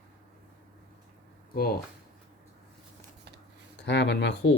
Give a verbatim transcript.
ก็ถ้ามันมาคู่